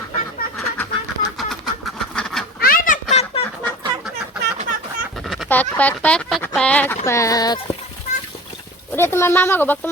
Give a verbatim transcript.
পাক পাক পাক পাক পাক পাক। ওটা তোমার মামা গো,